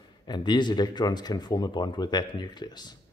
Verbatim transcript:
and these electrons can form a bond with that nucleus.